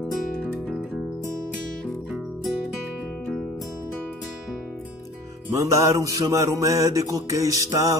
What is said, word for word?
Mandaram chamar o médico que estava